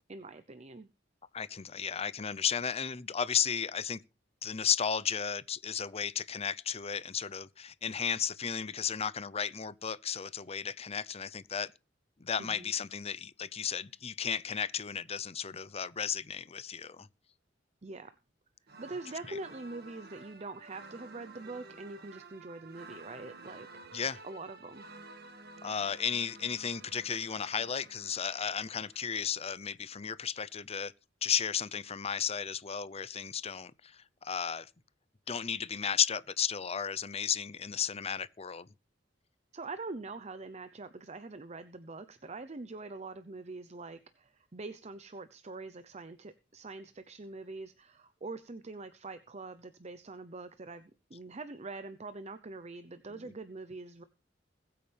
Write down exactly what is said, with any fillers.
in my opinion. I can yeah, I can understand that, and obviously, I think the nostalgia t is a way to connect to it and sort of enhance the feeling because they're not gonna write more books, so it's a way to connect, and I think that that might be Mhm. something that y like you said, you can't connect to and it doesn't sort of, uh, resonate with you. Yeah. But there's Interesting. definitely movies that you don't have to have read the book and you can just enjoy the movie, right? Like, Yeah. a lot of 'em. Uh, any anything particular you wanna highlight? 'Cause I I I'm kind of curious, uh, maybe from your perspective to to share something from my side as well where things don't, uh, don't need to be matched up, but still are as amazing in the cinematic world. So I don't know how they match up because I haven't read the books, but I've enjoyed a lot of movies like based on short stories like scienti science fiction movies or something like Fight Club that's based on a book that I've n haven't read and probably not gonna read, but those are good movies r